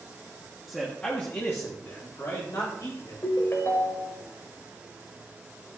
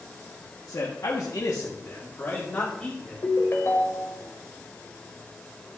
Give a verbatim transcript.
said, I was innocent then, for I had not eaten it.